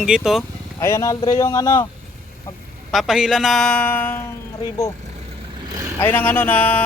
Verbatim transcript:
Gito. Ayan Aldre yung ano, papahila ng ribo. Ayun ang ano na